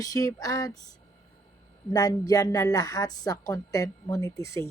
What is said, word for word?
sponsorship ads, nandyan na lahat sa content monetization.